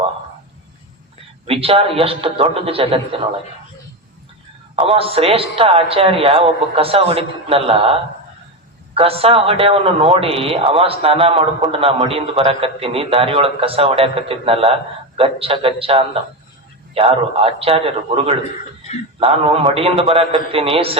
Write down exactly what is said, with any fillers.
ವಿಚಾರ ಎಷ್ಟು ದೊಡ್ಡದು ಜಗತ್ತಿನೊಳಗೆ. ಅವ ಶ್ರೇಷ್ಠ ಆಚಾರ್ಯ ಒಬ್ಬ ಕಸ ಹೊಡಿತಿದ್ನಲ್ಲ, ಕಸ ಹೊಡೆಯವನು ನೋಡಿ ಅವ ಸ್ನಾನ ಮಾಡ್ಕೊಂಡು ನಾ ಮಡಿಯಿಂದ ಬರಾಕತ್ತೀನಿ, ದಾರಿಯೊಳಗೆ ಕಸ ಹೊಡ್ಯಾಕತ್ತಿದ್ನಲ್ಲ, ಗಚ್ಚ ಗಚ್ಚ ಅಂದ. ಯಾರು? ಆಚಾರ್ಯರು, ಗುರುಗಳು. ನಾನು ಮಡಿಯಿಂದ ಬರಾಕತ್ತೀನಿ,